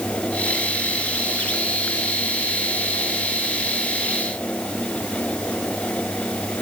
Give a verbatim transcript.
(no speech)